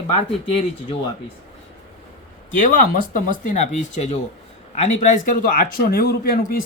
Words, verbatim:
બાર થી તેર ઇંચ જો આ પીસ કેવા મસ્ત મસ્તીના પીસ છે. જો આની પ્રાઇસ કરું તો આઠસો નેવું રૂપિયાનું પીસ